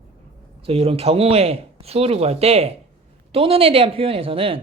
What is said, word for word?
그래서 이런 경우의 수를 구할 때 또는에 대한 표현에서는